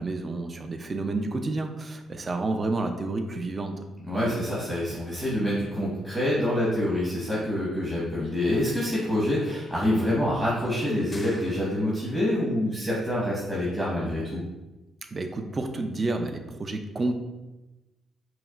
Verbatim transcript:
maison, sur des phénomènes du quotidien. Bah, ça rend vraiment la théorie plus vivante. Ouais, c'est ça, ça on essaye de mettre du concret dans la théorie, c'est ça que que j'aime comme idée. Est-ce que ces projets arrivent vraiment à raccrocher les élèves déjà démotivés ou certains restent à l'écart malgré tout? Bah, écoute, pour tout te dire, bah, les projets